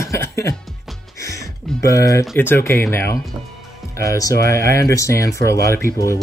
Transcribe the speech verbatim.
But it's okay now. Uh, so I, I understand for a lot of people it